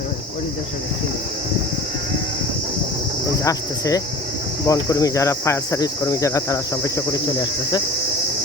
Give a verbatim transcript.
আসতেছে বনকর্মী যারা, fire service কর্মী যারা, তারা সবাই করে চলে আসতেছে।